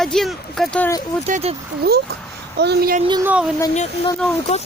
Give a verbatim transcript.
Один, который, вот этот лук, он у меня не новый, на, не, на Новый год